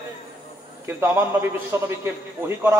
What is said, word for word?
কিন্তু আমার নবী বিশ্ব নবীকে ওহী করা